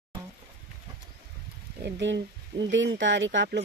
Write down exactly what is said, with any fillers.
दिन दिन तारीख आप लोग